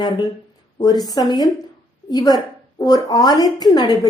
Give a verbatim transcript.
ஒரு சமயம் இவர் ஓர் ஆலயத்தில் நடைபெற்ற